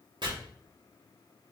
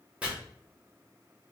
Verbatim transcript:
(no speech)